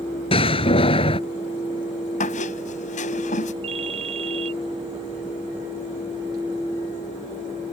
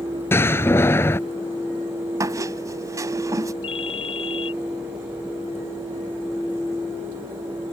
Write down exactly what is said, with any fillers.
(no speech)